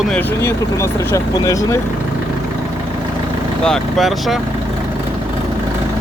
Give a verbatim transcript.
Понижені, тут у нас рычаг понижений. Так, перша.